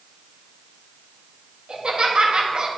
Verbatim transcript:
(no speech)